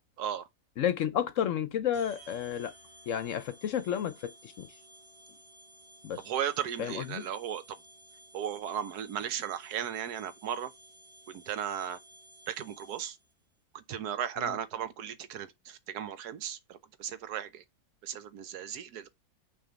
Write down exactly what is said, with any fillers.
اه. لكن اكتر من كده آه لا. يعني افتشك، لا ما تفتشنيش. طب بس. هو يقدر يم... فاهم يعني قصدي؟ لو هو طب هو انا معل- معلش، انا احيانا يعني انا في مره كنت انا راكب ميكروباص، كنت م- رايح، انا مم. انا طبعا كليتي كانت في التجمع الخامس، انا كنت بسافر رايح جاي، بسافر من الزقازيق